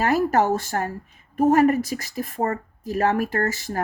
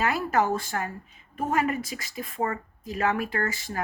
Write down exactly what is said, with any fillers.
nine thousand two hundred sixty-four kilometers na